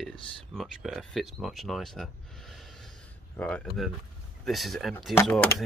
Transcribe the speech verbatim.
is much better, fits much nicer. Right, and then this is empty as well, I think.